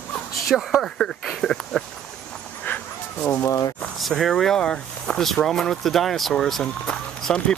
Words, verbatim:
Shark! Oh my. So here we are, just roaming with the dinosaurs, and some people